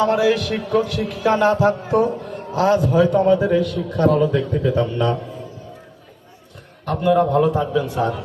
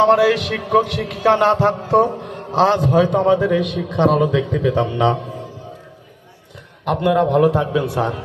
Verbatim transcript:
আমার এই শিক্ষক শিক্ষিকা না থাকতো আজ হয়তো আমাদের এই শিক্ষার আলো দেখতে পেতাম না। আপনারা ভালো থাকবেন স্যার।